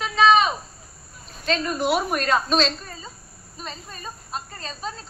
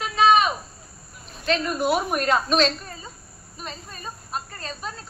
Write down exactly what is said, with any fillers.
నువ్వు నోరు మొయ్యరా, నువ్వు వెనుక వెళ్ళు, నువ్వు వెనుక వెళ్ళు. అక్కడ ఎవరిని